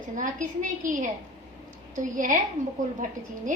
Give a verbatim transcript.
रचना किसने की है? तो यह मुकुल भट्ट जी ने